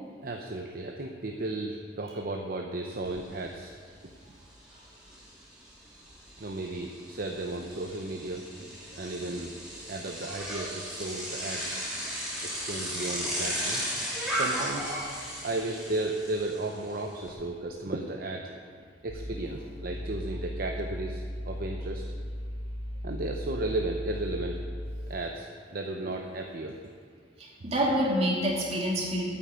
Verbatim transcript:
Absolutely. I think people talk about what they saw in ads, you know, maybe share them on social media and even adopt the ideas that shows the ad exchange beyond the platform. Sometimes I wish there, there were op- more options to customize the ad experience, like choosing the categories of interest, and they are so relevant, irrelevant ads that would not appear. That would make the experience feel